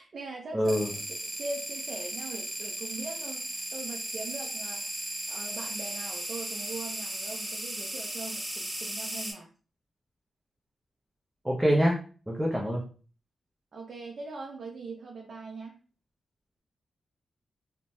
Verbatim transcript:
Nên là chắc cũng Ừ. chia chia chia sẻ với nhau để để cùng biết thôi. Tôi mà kiếm được, ờ, ờ, bạn bè nào của tôi cùng gu âm nhạc với ông, tôi sẽ giới thiệu cho ông cùng cùng nhau nghe nhạc. Ok nhá, tôi rất cảm ơn. OK, thế thôi, không có gì, thôi bye bye nha.